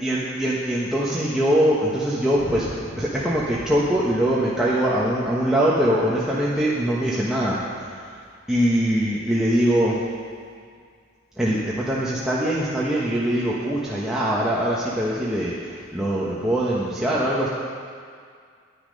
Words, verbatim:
Y, y, y entonces yo, entonces yo pues es como que choco y luego me caigo a un, a un lado, pero honestamente no me dice nada. Y, y le digo, el, el pata me dice, está bien, está bien. Y yo le digo, pucha, ya, ahora, ahora sí, tal vez si le, lo, lo puedo denunciar o algo.